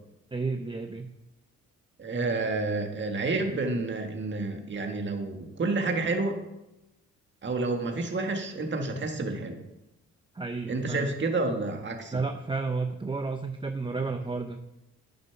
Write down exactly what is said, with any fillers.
ايه بيعيب ايه؟ آه العيب ان ان يعني لو كل حاجه حلوه، او لو ما فيش وحش، انت مش هتحس بالحلو. حقيقي انت فعلا. شايف كده ولا لا عكسي؟ لا فعلا، انا كنت بقرا اصلا كتاب من قريب عن الحوار ده.